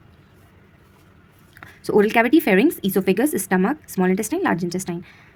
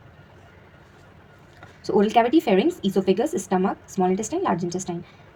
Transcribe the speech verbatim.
So oral cavity, pharynx, esophagus, stomach, small intestine, large intestine.